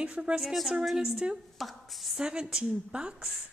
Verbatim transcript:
for breast yeah, cancer awareness too? Bucks. seventeen bucks?